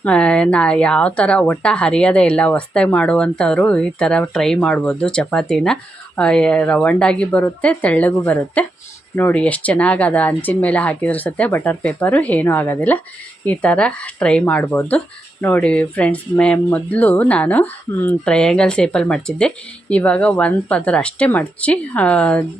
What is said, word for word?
ನಾ ಯಾವ ಥರ ಒಟ್ಟು ಹರಿಯೋದೇ ಇಲ್ಲ. ಹೊಸ್ದಾಗಿ ಮಾಡುವಂಥವ್ರು ಈ ಥರ ಟ್ರೈ ಮಾಡ್ಬೋದು. ಚಪಾತಿನ ರೌಂಡಾಗಿ ಬರುತ್ತೆ, ತೆಳ್ಳಗೂ ಬರುತ್ತೆ. ನೋಡಿ ಎಷ್ಟು ಚೆನ್ನಾಗಿ ಅದು ಹಂಚಿನ ಮೇಲೆ ಹಾಕಿದ್ರೆ ಸತ್ತೆ ಬಟರ್ ಪೇಪರು ಏನೂ ಆಗೋದಿಲ್ಲ. ಈ ಥರ ಟ್ರೈ ಮಾಡ್ಬೋದು. ನೋಡಿ ಫ್ರೆಂಡ್ಸ್, ಮೇ ಮೊದಲು ನಾನು ಟ್ರಯಾಂಗಲ್ ಶೇಪಲ್ಲಿ ಮಡಚಿದ್ದೆ. ಇವಾಗ ಒಂದು ಪದರ ಅಷ್ಟೇ ಮಡಚಿ